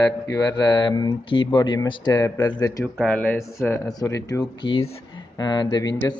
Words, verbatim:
your um, keyboard, you must uh, press the two colors uh, sorry two keys, uh, the Windows